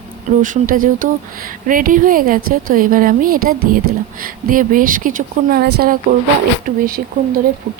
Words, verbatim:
রসুনটা যেহেতু রেডি হয়ে গেছে, তো এবার আমি এটা দিয়ে দিলাম। দিয়ে বেশ কিছুক্ষণ নাড়াচাড়া করবো, একটু বেশিক্ষণ ধরে ফুটে